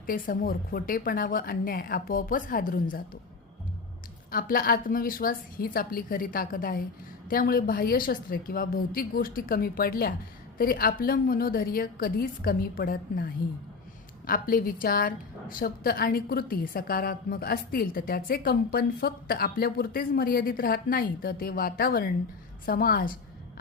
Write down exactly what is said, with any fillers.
समोर खोटेपणा व अन्याय आपोआपच हादरून जातो. आपला आत्मविश्वास हीच आपली खरी ताकद आहे. त्यामुळे बाह्य शस्त्र किंवा भौतिक गोष्टी कमी पडल्या तरी आपलं मनोधैर्य कधीच कमी पडत नाही. आपले विचार, शब्द आणि कृती सकारात्मक असतील तर त्याचे कंपन फक्त आपल्यापुरतेच मर्यादित राहत नाही, तर ते वातावरण, समाज